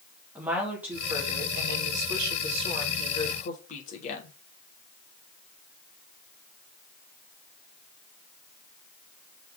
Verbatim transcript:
A mile or two further, and in the swish of the storm he heard hoof-beats again.